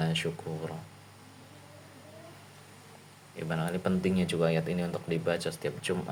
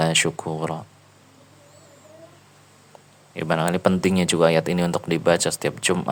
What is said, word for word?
syukura. Ya barangkali pentingnya juga ayat ini untuk dibaca setiap Jumat.